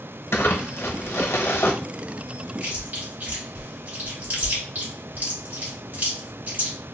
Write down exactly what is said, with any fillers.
(no speech)